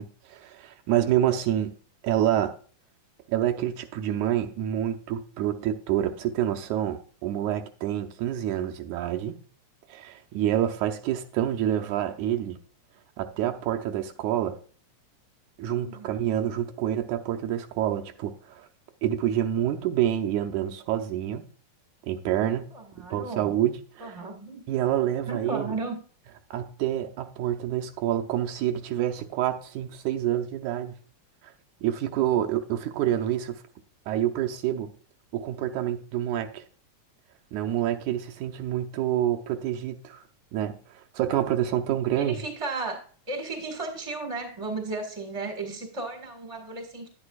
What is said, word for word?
Mas mesmo assim, ela, ela é aquele tipo de mãe muito protetora. Pra você ter noção, o moleque tem quinze anos de idade e ela faz questão de levar ele até a porta da escola, junto, caminhando junto com ele até a porta da escola. Tipo, ele podia muito bem ir andando sozinho, tem perna, bom Claro, saúde, claro, e ela leva ele claro. até a porta da escola, como se ele tivesse quatro, cinco, seis anos de idade. Eu fico, eu, eu fico olhando isso, eu fico- aí eu percebo o comportamento do moleque, né? O moleque, ele se sente muito protegido, né? Só que é uma proteção tão Ele grande. fica, ele fica infantil, né? Vamos dizer assim, né? Ele se torna um adolescente